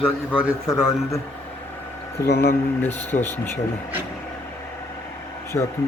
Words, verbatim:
Güzel ibadetler halinde kullanılan bir mescid olsun inşallah. Rabbim